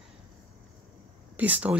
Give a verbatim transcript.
Pistol